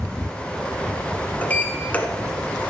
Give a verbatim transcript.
(no speech)